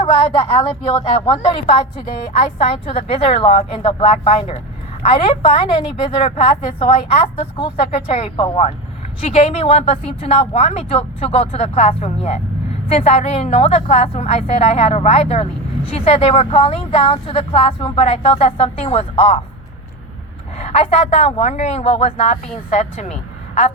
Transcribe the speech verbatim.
arrived at Allen Field at one thirty-five today, I signed to the visitor log in the black binder. I didn't find any visitor passes, so I asked the school secretary for one. She gave me one, but seemed to not want me to, to go to the classroom yet. Since I didn't know the classroom, I said I had arrived early. She said they were calling down to the classroom, but I felt that something was off. I sat down wondering what was not being said to me.